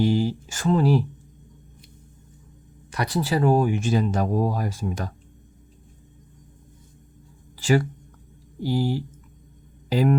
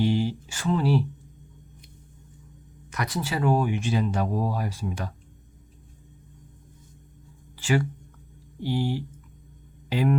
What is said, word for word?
이 수문이 닫힌 채로 유지된다고 하였습니다. 즉, 이 M